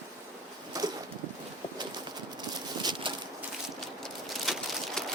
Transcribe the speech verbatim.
(no speech)